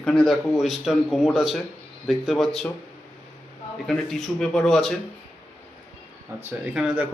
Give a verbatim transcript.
এখানে দেখো western commode আছে দেখতে পাচ্ছ, এখানে টিস্যু পেপারও আছে। আচ্ছা এখানে দেখো